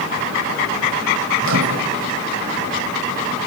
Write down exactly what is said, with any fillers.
(no speech)